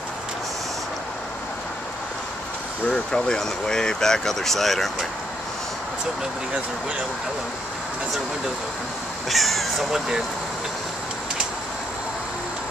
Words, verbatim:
We're probably on the way back other side, aren't we? Let's hope nobody has their window. Hello, has their windows open. Someone did.